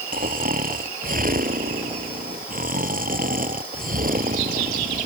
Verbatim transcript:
(no speech)